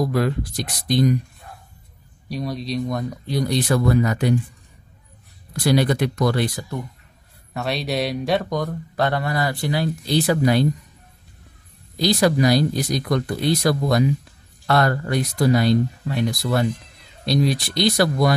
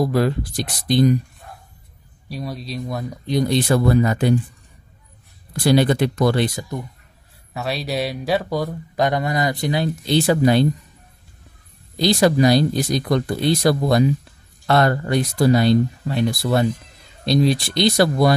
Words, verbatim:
over sixteen yung magiging one, yung A sub one natin. Kasi negative four raised sa two. Okay, then therefore, para manap si nine, A sub nine, A sub nine is equal to A sub one R raised to nine minus one, in which A sub one